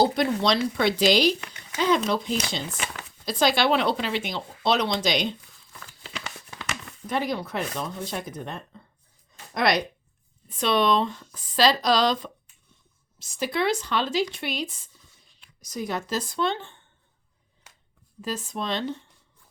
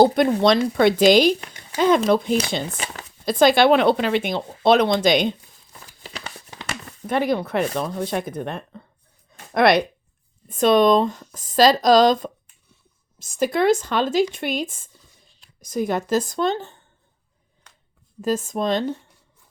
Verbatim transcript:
open one per day. I have no patience. It's like I want to open everything all in one day. Gotta give them credit though. I wish I could do that. All right. So set of stickers, holiday treats. So you got this one, this one,